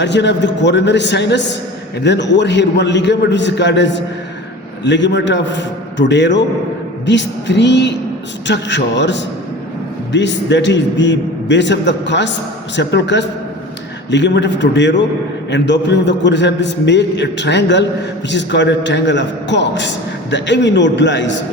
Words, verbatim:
margin of the coronary sinus, and then over here one ligament which is called as ligament of Todaro. These three structures, this that is the base of the cusp, septal cusp, ligament of Todaro, and the opening of the coronary sinus, this make a triangle which is called a triangle of Cox. The A V node lies